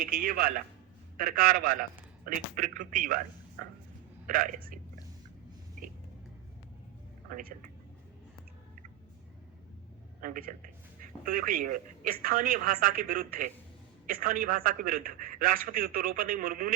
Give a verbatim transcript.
एक ये वाला सरकार वाला और एक प्रकृति वाला। ऐसे ठीक, आगे चलते आगे चलते तो देखो ये स्थानीय भाषा के विरुद्ध है, स्थानीय भाषा के विरुद्ध राष्ट्रपति द्रौपदी मुर्मू ने